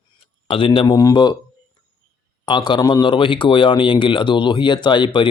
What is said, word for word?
അതിൻ്റെ മുമ്പ് ആ കർമ്മം നിർവഹിക്കുകയാണ് എങ്കിൽ അത് ഉളുഹിയ്യത്തായി പരി